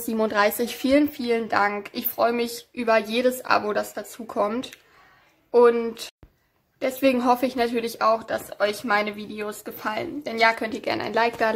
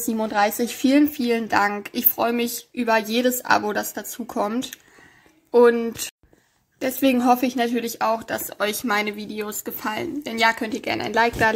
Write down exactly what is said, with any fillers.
siebenunddreißig. Vielen, vielen Dank. Ich freue mich über jedes Abo, das dazu kommt. Und deswegen hoffe ich natürlich auch, dass euch meine Videos gefallen. Wenn ja, könnt ihr gerne ein Like da